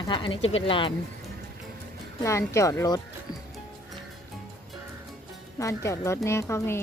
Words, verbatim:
นะคะอันนี้จะเป็นลานลานจอดรถลานจอดรถเนี่ยเขามี